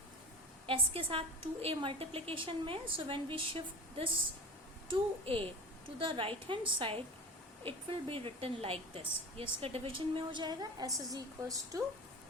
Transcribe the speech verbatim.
s के साथ to A multiplication में, so when we shift this to A to the right hand side it will be written like this, ये इसका division में हो जाएगा, s इज इक्वल्स टू